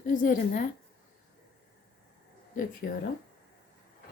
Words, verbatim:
üzerine döküyorum.